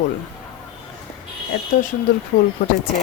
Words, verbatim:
ফুল, এত সুন্দর ফুল ফুটেছে।